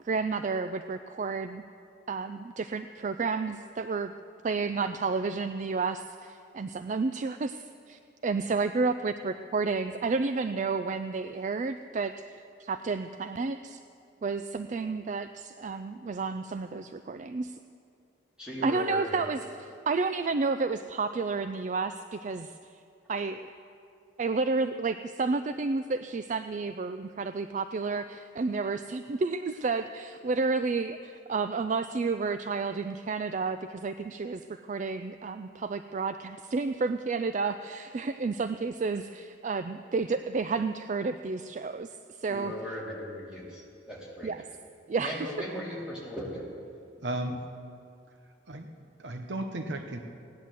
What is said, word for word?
grandmother would record um, different programs that were playing on television in the U S and send them to us. And so I grew up with recordings. I don't even know when they aired, but Captain Planet was something that um, was on some of those recordings. So you I don't know if that was, I don't even know if it was popular in the U S because I, I literally, like some of the things that she sent me were incredibly popular, and there were some things that literally, um, unless you were a child in Canada, because I think she was recording um, public broadcasting from Canada, in some cases, um, they d they hadn't heard of these shows. So you were aware of your reviews. That's great. Yes. Yeah. When were you first aware of it? Um, I I don't think I can